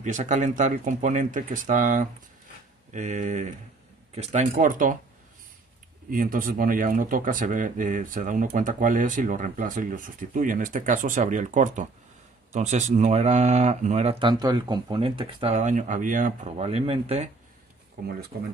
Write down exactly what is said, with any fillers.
empieza a calentar el componente que está, eh, que está en corto, y entonces bueno, ya uno toca, se, ve, eh, se da uno cuenta cuál es y lo reemplaza y lo sustituye. En este caso se abrió el corto, entonces no era, no era tanto el componente que estaba daño, había probablemente, como les comenté,